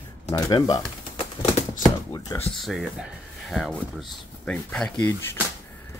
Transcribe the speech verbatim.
November. So we'll just see it how it was being packaged.